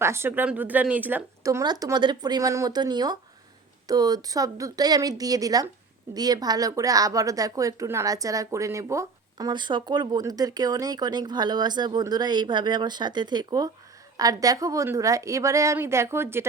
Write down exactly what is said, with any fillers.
পাঁচশো গ্রাম দুধটা নিয়েছিলাম, তোমরা তোমাদের পরিমাণ মতো নিও। তো সব দুধটাই আমি দিয়ে দিলাম, দিয়ে ভালো করে আবারও দেখো একটু নাড়াচাড়া করে নেব। আমার সকল বন্ধুদেরকে অনেক অনেক ভালোবাসা বন্ধুরা, এইভাবে আমার সাথে থেকো। আর দেখো বন্ধুরা, এবারে আমি দেখো যেটা